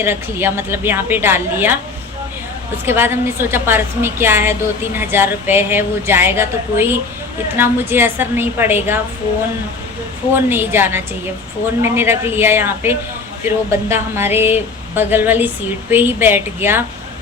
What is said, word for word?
रख लिया, मतलब यहाँ पे डाल लिया। उसके बाद हमने सोचा पर्स में क्या है, दो तीन हज़ार रुपये है, वो जाएगा तो कोई इतना मुझे असर नहीं पड़ेगा। फ़ोन फ़ोन नहीं जाना चाहिए। फ़ोन मैंने रख लिया यहाँ पे। फिर वो बंदा हमारे बगल वाली सीट पे ही बैठ गया